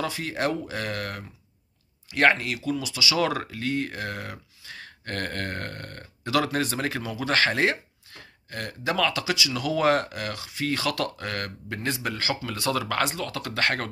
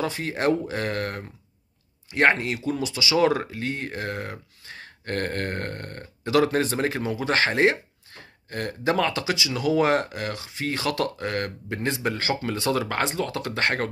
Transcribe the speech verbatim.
شرفي او يعني يكون مستشار ل اداره نادي الزمالك الموجوده حاليا. ده ما اعتقدش ان هو في خطأ بالنسبه للحكم اللي صادر بعزله، اعتقد ده حاجه